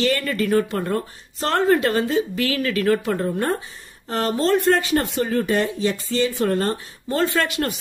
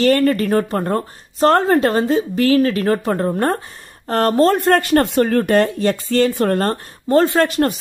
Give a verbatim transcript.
ஏன்னு டினோட் பண்றோம். சால்வெண்ட்டை வந்து பின்னு டினோட் பண்றோம்னா மோல் ஃபிராக்ஷன் ஆஃப் சொல்யூட்டை எக்ஸ்ஏன்னு சொல்லலாம். Mole fraction of